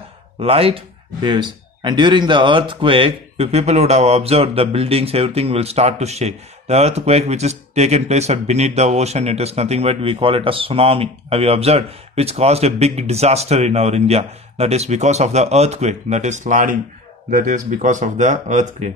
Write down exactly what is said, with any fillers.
light waves. And during the earthquake, you people would have observed the buildings, everything will start to shake. The earthquake which is taken place at beneath the ocean, it is nothing but we call it a tsunami. Have you observed? Which caused a big disaster in our India. That is because of the earthquake. That is flooding. That is because of the earthquake.